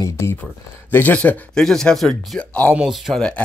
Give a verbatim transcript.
deeper. They just they just have to almost try to